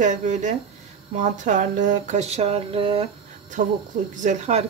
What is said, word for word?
Böyle mantarlı, kaşarlı, tavuklu, güzel, harika.